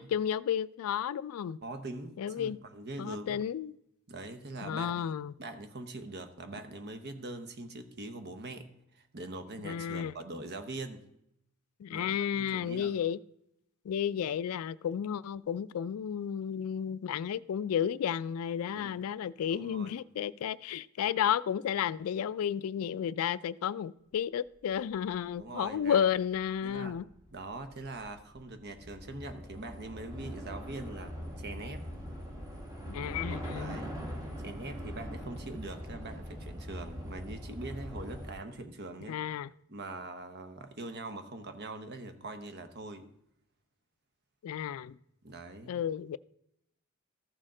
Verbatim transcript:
chung giáo viên khó đúng không? khó tính Giáo xong rồi viên còn ghê khó gớm. tính. Đấy, thế là bạn ấy, À, bạn ấy không chịu được là bạn ấy mới viết đơn xin chữ ký của bố mẹ để nộp lên nhà trường và à, đổi giáo viên. Đấy, như chủ à nhiệm. như vậy, như vậy là cũng cũng cũng bạn ấy cũng dữ dằn rồi đó, Ừ, đó là kiểu đúng rồi. cái cái cái cái đó cũng sẽ làm cho giáo viên chủ nhiệm người ta sẽ có một ký ức Đúng rồi khó đấy. quên. Thế là À. đó, thế là không được nhà trường chấp nhận thì bạn ấy mới bị giáo viên là chèn ép. Đấy, À, chèn ép thì bạn ấy không chịu được, thế là bạn phải chuyển trường. Mà như chị biết đấy, hồi lớp tám chuyển trường nhé, à, mà yêu nhau mà không gặp nhau nữa thì coi như là thôi. à, Đấy. ừ,